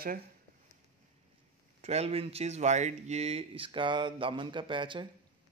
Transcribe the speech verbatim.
है, twelve inches wide ये इसका दामन का पैच है।